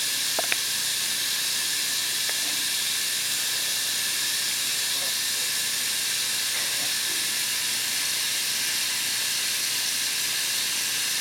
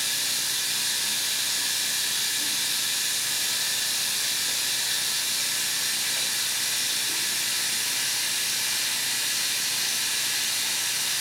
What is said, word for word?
(no speech)